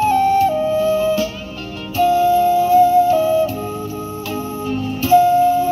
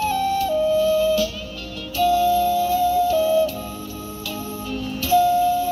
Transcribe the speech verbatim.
(no speech)